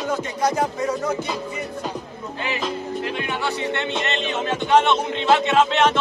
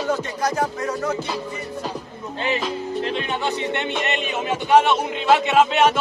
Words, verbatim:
Los que callan pero no quien piensa. Eh, te doy una dosis de mi helio. Me ha tocado un rival que rapea.